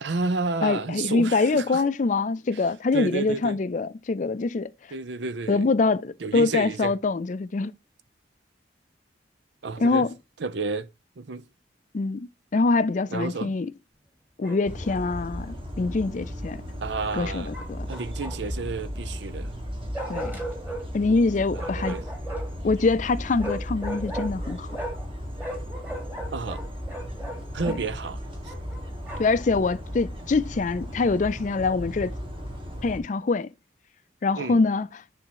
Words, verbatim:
哎啊，哎，手，明白月光是吗？这个，他就对里边就对对对唱这个这个了，就是对对对对对，得不到的有印象都在有印象骚动，就是这样。啊，这个然后特别，嗯哼，嗯，然后还比较喜欢然后说听五月天啊、林俊杰这些歌手啊，的歌。那林俊杰是必须的，对，林俊杰我还我觉得他唱歌唱功是真的很好。啊，特别对好，对，而且我最之前他有一段时间来我们这儿开演唱会，然后嗯呢。